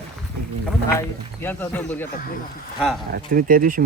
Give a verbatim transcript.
हा, याचा नंबर घेतात. हा, तुम्ही त्या दिवशी